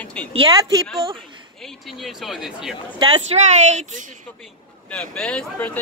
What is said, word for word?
Yeah, people. eighteen years old this year. That's right. This is going to be the best birthday